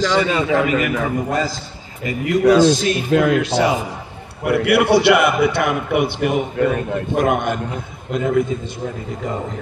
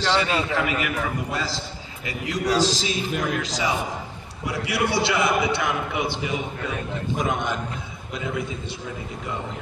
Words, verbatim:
Signal coming in from the west, and you will see for yourself what a beautiful job that Tom Coatsville put on when everything is ready to go here.